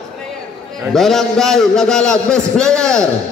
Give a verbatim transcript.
Barangay Lagalag Best Player.